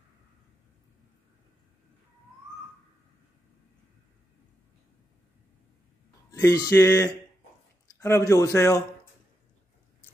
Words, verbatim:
레이씨, 할아버지 오세요.